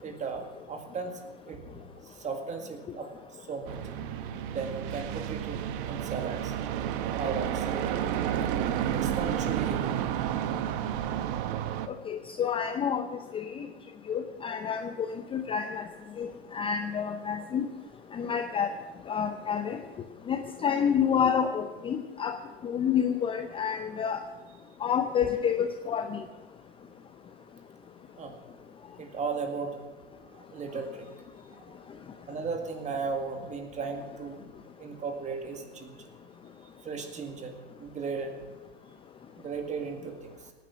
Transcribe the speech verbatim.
It uh, often it softens it up so much. Then you can put it in, in salads or on cereal. It's not chewy. Okay, so I am obviously tribute and I'm going to try Narcissus and uh, Cassie and my cat, uh, cabinet. Next time you are uh, opening up a whole new world and uh, of vegetables for me. Uh, it all about little trick. Another thing I have been trying to incorporate is ginger, fresh ginger, gra- grated into things.